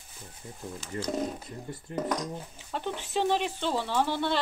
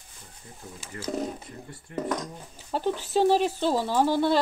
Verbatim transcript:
Так, это вот делать очень быстрее всего. А тут все нарисовано. Оно